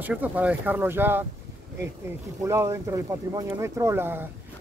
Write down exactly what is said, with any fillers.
¿cierto? Para dejarlo ya este, estipulado dentro del patrimonio nuestro, la,